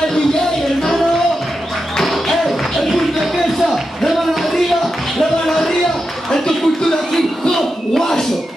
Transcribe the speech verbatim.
D J, hermano. ¡Eh! El full de pieza, la mano arriba, la mano arriba. Esto es cultura aquí, no, guaso.